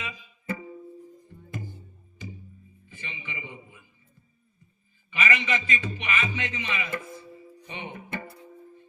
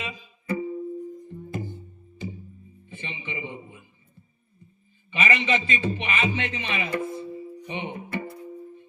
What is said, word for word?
शंकर भगवान, कारण का ते आज नाही ते महाराज. हो